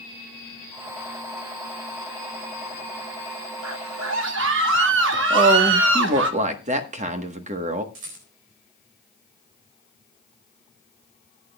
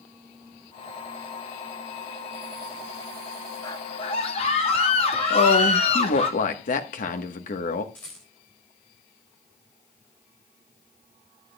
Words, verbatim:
Oh, you weren't like that kind of a girl.